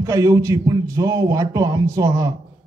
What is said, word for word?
येऊची पण जो वाटो आमचो हा